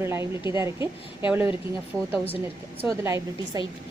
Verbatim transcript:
Liability தான் இருக்குது. எவ்வளோ இருக்குங்க? ஃபோர் தௌசண்ட் இருக்குது. ஸோ அது லைபிலிட்டி சைட்